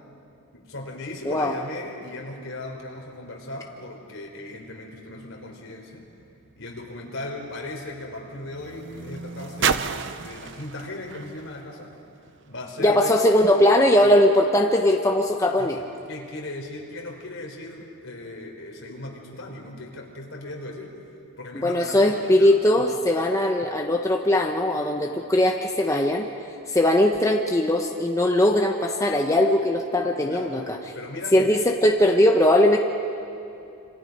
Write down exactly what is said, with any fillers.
Sorprendidísimo, wow. La llamé y hemos quedado que vamos a conversar porque evidentemente esto no es una coincidencia. Y el documental parece que a partir de hoy voy a tratarse de quinta género que se llama la casa. Va a ser ya pasó a segundo plano y ahora lo importante es del famoso japonés. ¿Qué quiere decir? ¿Qué nos quiere decir eh, según Matsutsutani? ¿Qué, ¿Qué está queriendo decir? Porque bueno, esos espíritus se van al, al otro plano, a donde tú creas que se vayan, se van intranquilos y no logran pasar. Hay algo que lo está reteniendo acá. Mira, si él dice estoy perdido, probablemente